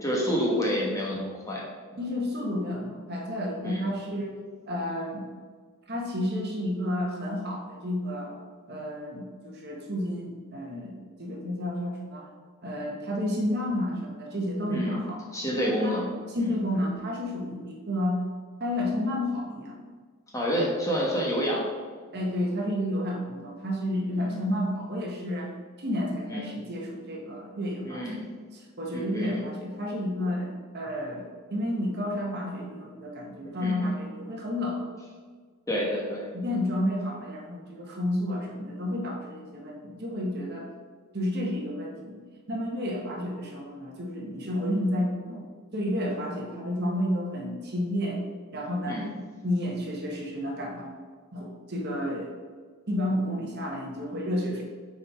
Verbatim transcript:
就是速度会没有那么快。就是速度没有那么快，再有一个它嗯。是，呃，它其实是一个很好的这个，呃，就是促进呃，这个它叫叫什么？呃，它对心脏啊什么的，这些都比较嗯，好。心肺功能，它心肺嗯。功能，它是属于一个它有点像慢跑一样。啊，有点算算有氧。哎，对，它是一个有氧运动，它是有点像慢跑。我也是去年才开始嗯。接触这个越野滑雪，嗯，我觉得越野嗯。滑雪它是一个呃，因为你高山滑雪你有那个感觉，高山滑雪嗯。你会很冷。对对对。即便你装备好了，然后你这个风速啊什么的都会导致这些问题，你就会觉得就是这是一个问题。那么越野滑雪的时候呢，就是你是浑身在运动，所以越野滑雪它的装备都很轻便，然后呢，嗯。你也确确实实能感到这个一般五公里下来你就会热血沸腾。